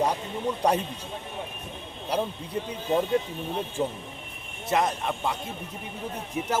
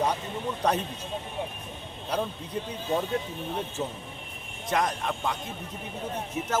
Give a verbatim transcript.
যা তৃণমূল তাই বিজেপি, কারণ বিজেপির গর্বে তৃণমূলের জন্ম। যা আর বাকি বিজেপি বিরোধী যেটা